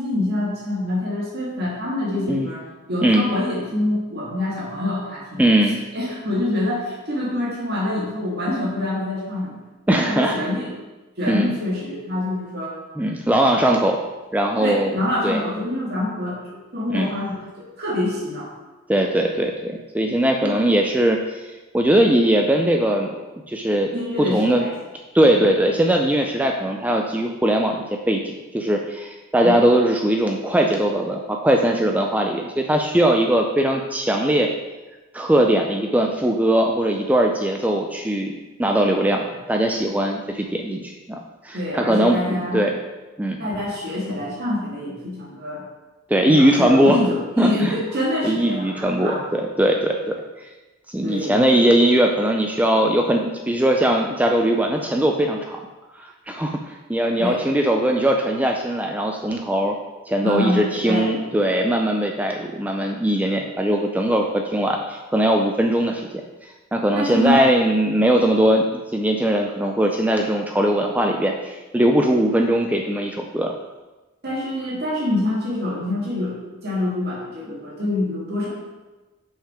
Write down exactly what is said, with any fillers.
听一下像什么 Taylor Swift 啊，他们的这些嗯，歌儿，有的时候嗯。我也听我们家小朋友还听不起，嗯。我就觉得这个歌儿听完了以后，我完全不知道他在唱什么，但是旋律旋律嗯。确实它就是说嗯，朗朗上口，然对，后对。朗朗上口，就是用咱们国中中国话嗯。说特特别洗脑。对对对对，所以现在可能也是我觉得也也跟这个就是音乐的不同的时代对对对，现在的音乐时代可能它要基于互联网的一些背景，就是大家都是属于一种快节奏的文化，快餐式的文化里面，所以它需要一个非常强烈特点的一段副歌或者一段节奏去拿到流量，大家喜欢再去点进去啊，对，而且它可能大家对，嗯。大家学起来唱起来也是整个对，易于传播，真的是易于传播，对对对对。以前的一些音乐可能你需要有很比如说像加州旅馆，它前奏非常长，然后你要你要听这首歌，你就要沉下心来，然后从头前奏一直听，对，慢慢被带入，慢慢一点点把这首歌整个歌听完，可能要五分钟的时间。那可能现在没有这么多年轻人，可能或者现在的这种潮流文化里边，留不出五分钟给这么一首歌。但是但是你像这首你像这首加州旅馆的这个歌，它有多少